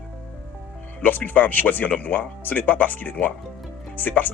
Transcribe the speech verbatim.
Lorsqu'une femme choisit un homme noir, ce n'est pas parce qu'il est noir, c'est parce